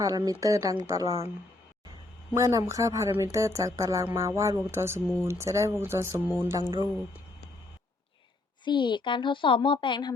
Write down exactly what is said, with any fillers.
พารามิเตอร์ดังตารางเมื่อนำค่าพารามิเตอร์จากตารางมาวาดวงจรสมมูลจะได้วงจรสมมูลดังรูป สี่. การทดสอบหม้อแปลง